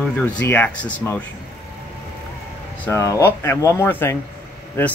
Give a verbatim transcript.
Through Z-axis motion. So, oh, and one more thing.